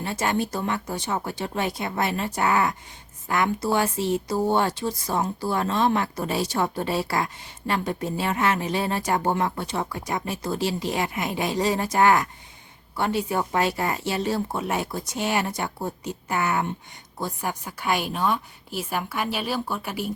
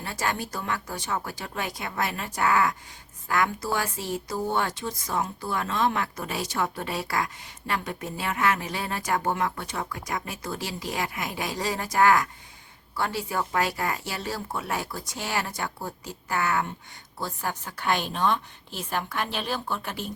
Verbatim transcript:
นะจ๊ะมีตัวมักตัวชอบก็จดไว้แคปไว้นะจ๊ะสามตัวสี่ตัวชุดสองตัวเนาะมักตัวใดชอบตัวใดกะนำไปเป็นแนวทางได้เลยนะจ๊ะบ่มักบ่ชอบก็จับในตัวเด่นที่แอดให้ได้เลยนะจ๊ะก่อนที่จะออกไปกะอย่าลืมกดไลค์กดแชร์นะจ๊ะกดติดตามกด ซับสไครบ์ เนาะที่สำคัญอย่าลืมกดกระดิ่ง